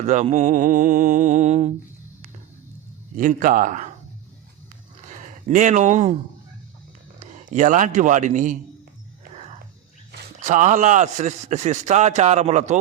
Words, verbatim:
దము ఇంకా నేను ఎలాంటి వాడిని, చాలా శిష్టాచారములతో